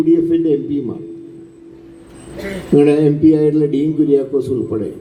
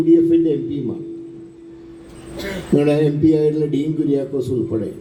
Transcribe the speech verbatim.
D എഫിൻ്റെ M പിമാർ, നിങ്ങളുടെ എം പി ആയിട്ടുള്ള ഡീൻ കുര്യാക്കോസ് ഉൾപ്പെടെ